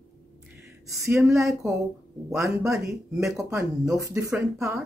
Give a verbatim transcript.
Same like how one body make up enough different parts.